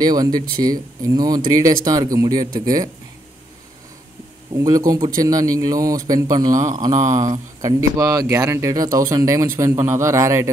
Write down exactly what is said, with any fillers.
டே வந்துடுச்சு, இன்னும் three days தான் இருக்குது முடியறதுக்கு. உங்களுக்கும் பிடிச்சிருந்தா நீங்களும் ஸ்பெண்ட் பண்ணலாம். ஆனால் கண்டிப்பாக கேரண்டடாக தௌசண்ட் டைமண்ட் ஸ்பெண்ட் பண்ணால் தான் ரேர் ஐட்டம்